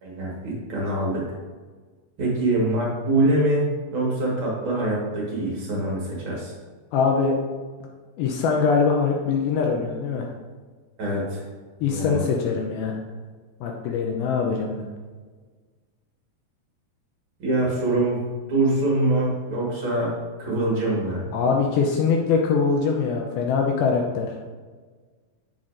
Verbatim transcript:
Aynen. İlkan'ı aldık. Peki Makbule mi yoksa Tatlı Hayat'taki İhsan'ı mı seçersin? Abi İhsan galiba Haluk Bilginer oynuyor değil mi? Evet. İhsan'ı Doğru. seçerim ya. Makbile'yle ne yapacağım ben? Diğer sorum Dursun mu yoksa Kıvılcım mı? Abi kesinlikle Kıvılcım ya. Fena bir karakter.